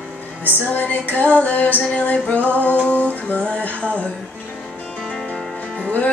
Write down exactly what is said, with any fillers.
with so many colors, and nearly broke my heart.